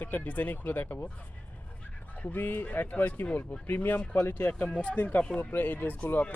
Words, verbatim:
প্রত্যেকটা ডিজাইনই খুলে দেখাবো। খুবই একবার কি বলবো প্রিমিয়াম কোয়ালিটি একটা মসলিন কাপড়ের উপরে এই ড্রেসগুলো